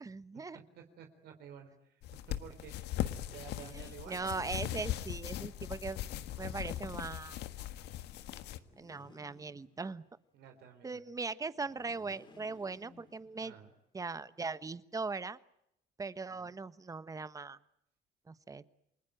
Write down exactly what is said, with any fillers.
Igual, porque te daría miedo igual. No, ese sí, ese sí, porque me parece más. No, me da miedito. No te da miedo. Eh, Mira que son re, bue- re buenos porque me Ah, ya, ya he visto, ¿verdad? Pero no, no me da más, no sé.